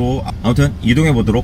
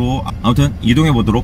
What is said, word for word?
아무튼 이동해 보도록